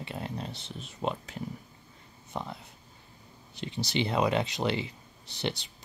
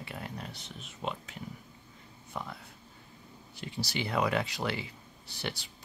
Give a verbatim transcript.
Again, this is what, pin five. So you can see how it actually sits